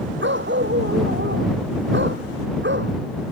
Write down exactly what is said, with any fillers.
(no speech)